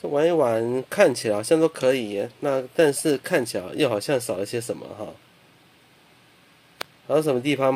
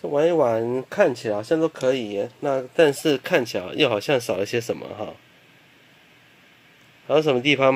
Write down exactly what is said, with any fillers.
这玩一玩看起来好像都可以，那但是看起来又好像少了些什么哈？还有什么地方